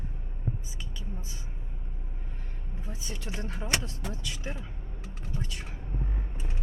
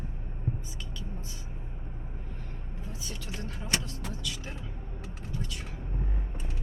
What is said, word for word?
Скільки в нас? двадцять один градус, двадцять чотири. Побачу.